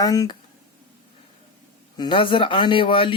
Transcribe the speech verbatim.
तंग नजर आने वाली